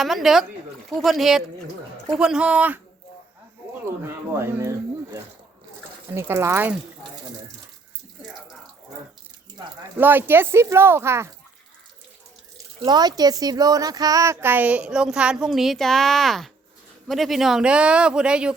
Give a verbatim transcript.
มันเด็กผู้เพิ่นเฮ็ดผู้เพิ่นห่ออันนี้ก็หลายร้อยเจ็ดสิบโลค่ะร้อยเจ็ดสิบโลนะคะไก่ลงทานพรุ่งนี้จ้าไม่ได้พี่น้องเด้อผู้ใดอยู่